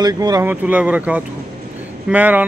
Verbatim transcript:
अस्सलाम वालेकुम रहमतुल्लाहि व बरकातुहू। मैं राना